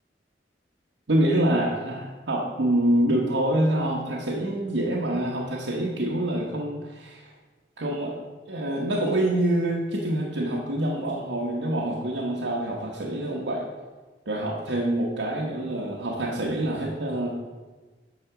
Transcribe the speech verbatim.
Tôi nghĩ là học ừ, được thôi, học thạc sĩ dễ mà, học thạc sĩ kiểu là không không ờ, nó cũng y như cái chương trình học cử nhân bọn thôi. Nếu bọn học cử nhân sao thì học thạc sĩ nó cũng vậy. Rồi học thêm một cái nữa là học thạc sĩ là hết